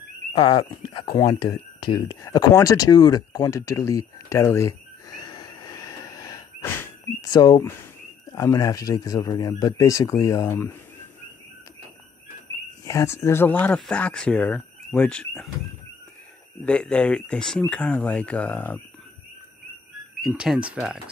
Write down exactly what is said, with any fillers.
uh, a quantitude, a quantitude, quantitatively, totally. So I'm gonna have to take this over again. But basically, um, yeah, it's, there's a lot of facts here, which they they they seem kind of like uh, intense facts.